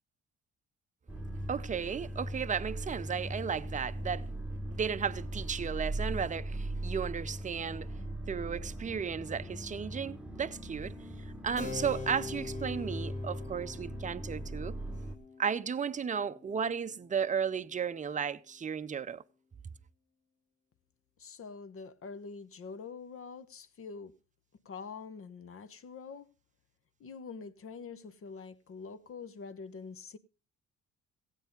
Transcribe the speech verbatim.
Okay, okay, that makes sense. I, I like that. That they don't have to teach you a lesson, rather you understand through experience that he's changing. That's cute. Um, so as you explained me, of course, with Kanto too, I do want to know what is the early journey like here in Johto? So the early Johto routes feel calm and natural. You will meet trainers who feel like locals rather than